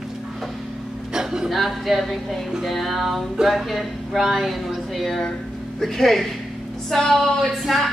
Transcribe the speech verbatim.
Knocked everything down. Beckett Ryan was here. The cake. So it's not